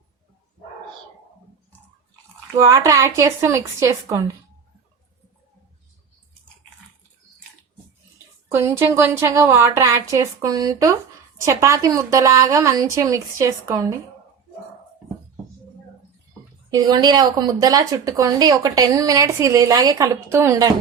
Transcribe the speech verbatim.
Water add చేస్తూ mix చేసుకోండి. కొంచెం కొంచెంగా వాటర్ యాడ్ చేసుకుంటూ చపాతీ ముద్దలాగా మంచిగా మిక్స్ చేసుకోండి. ఇదిగోండి ఇలా ఒక ముద్దలా చుట్టుకోండి. ఒక టెన్ మినిట్స్ ఇలా ఇలాగే కలుపుతూ ఉండండి.